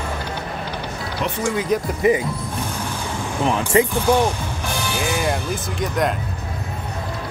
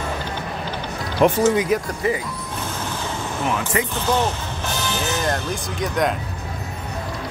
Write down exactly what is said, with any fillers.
Hopefully we get the pig. Come on, take the boat. Yeah, at least we get that.